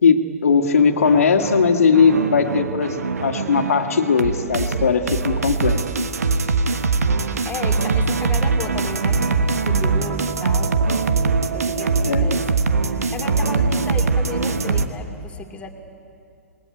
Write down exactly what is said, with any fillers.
que o filme começa, mas ele vai ter, por exemplo, acho que uma parte dois, que a história fica incompleta. É, essa pegada é boa também, né? Curioso e tal. É, vai ter uma lista aí também no Netflix, né? Se você quiser